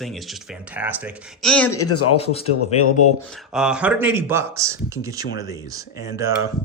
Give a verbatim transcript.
thing is just fantastic, and it is also still available. Uh, one hundred eighty bucks can get you one of these, and uh,